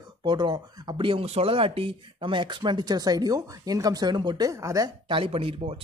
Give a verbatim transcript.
போடுறோம். அப்படி அவங்க சொல்லலாட்டி நம்ம எக்ஸ்பெண்டிச்சர் சைடையும் இன்கம் சைடும் போட்டு அதை டேலி பண்ணியிருப்போம்.